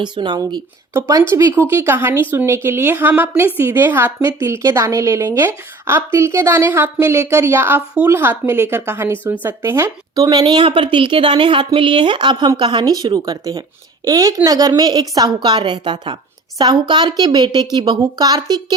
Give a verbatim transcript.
सुनाऊंगी। तो पंचभिखु की कहानी सुनने के लिए हम अपने सीधे हाथ में तिल के दाने ले लेंगे। आप तिल के दाने हाथ में लेकर या आप फूल हाथ में लेकर कहानी सुन सकते हैं। तो मैंने यहाँ पर तिल के दाने हाथ में लिए हैं। अब हम कहानी शुरू करते हैं। एक नगर में एक साहूकार रहता था। साहूकार के बेटे की बहू कार्तिक के